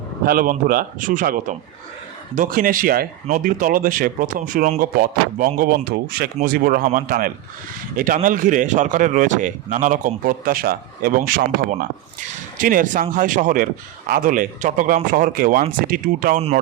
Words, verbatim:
Hello বন্ধুরা, সুস্বাগতম। দক্ষিণ এশিয়ায় নদীর তলদেশে প্রথম সুড়ঙ্গ পথ বঙ্গবন্ধু শেখ মুজিবুর রহমান টানেল। এই টানেল ঘিরে সরকারের রয়েছে নানা রকম প্রত্যাশা এবং সম্ভাবনা। চীনের সাংহাই শহরের আদলে চট্টগ্রাম শহরকে ওয়ান সিটি টু টাউন